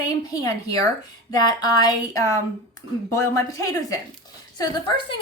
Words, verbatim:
same pan here that I um, boil my potatoes in. So the first thing